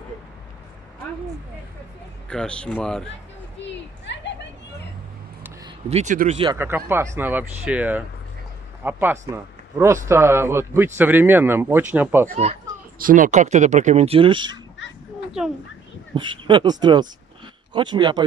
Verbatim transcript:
Кошмар. Видите, друзья, как опасно вообще. Опасно. Просто вот быть современным очень опасно. Сынок, как ты это прокомментируешь? Расстроился. Хочешь, я пойду?